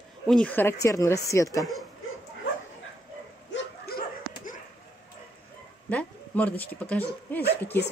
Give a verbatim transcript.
У них характерная расцветка. Да? Мордочки покажи. Видишь, какие